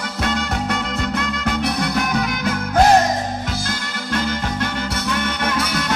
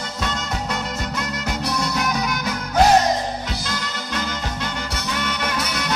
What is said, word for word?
(no speech)